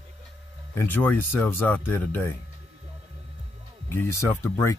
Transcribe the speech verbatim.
Enjoy yourselves out there today. Give yourself the break